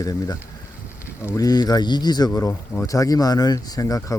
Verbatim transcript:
됩니다. 우리가 이기적으로 자기만을 생각하고